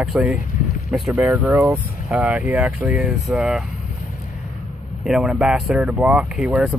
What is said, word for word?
Actually, Mister Bear Grylls, uh, he actually is, uh, you know, an ambassador to Block. He wears a